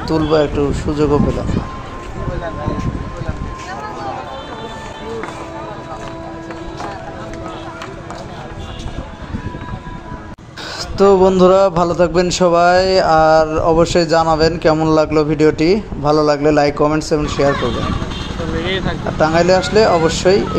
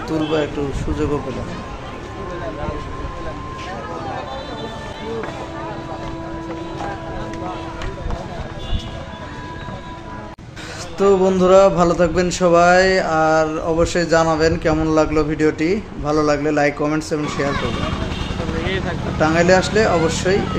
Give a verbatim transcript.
তুলবো একটু সুযোগও পেলাম। তো বন্ধুরা ভালো থাকবেন সবাই, আর অবশ্যই জানাবেন কেমন লাগলো ভিডিওটি। ভালো লাগলে লাইক কমেন্টস এবং শেয়ার করবেন। টাঙ্গাইলে আসলে অবশ্যই